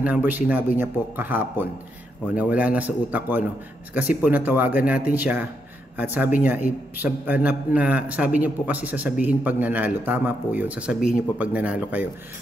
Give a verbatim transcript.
number sinabi niya po kahapon. O, nawala na sa utak ko, no? Kasi po natawagan natin siya at sabi niya, eh, sab, uh, na, na, sabi niyo po kasi sasabihin pag nanalo. Tama po yun, sasabihin niyo po pag nanalo kayo.